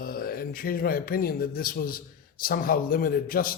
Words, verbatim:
uh, and changed my opinion that this was somehow limited just